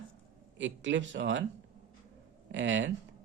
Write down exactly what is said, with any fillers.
eclipse one and